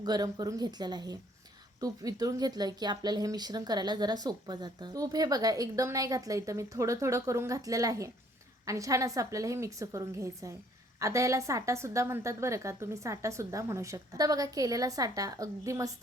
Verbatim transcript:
गरम करून घेतलेलं आहे. तूप वितळून घेतलं की आपल्याला हे मिश्रण करायला जरा सोपं जातं. तूप हे बघा एकदम नाही घातलं, इथं मी थोडं थोडं करून घातलेलं आहे आणि छान असं आपल्याला हे मिक्स करून घ्यायचं आहे. आता याला साठासुद्धा म्हणतात बरं का, तुम्ही साठासुद्धा म्हणू शकता. आता बघा केलेला साठा अगदी मस्त